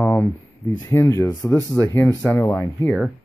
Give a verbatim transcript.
um, these hinges. So this is a hinge center line here.